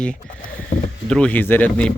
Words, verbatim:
другий зарядний